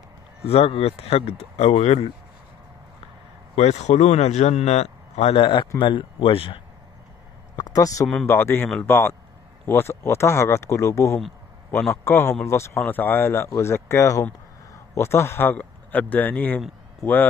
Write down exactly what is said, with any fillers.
ذرة حقد أو غل، ويدخلون الجنة على أكمل وجه. اقتصوا من بعضهم البعض وطهرت قلوبهم، ونقاهم الله سبحانه وتعالى وزكاهم وطهر أبدانهم و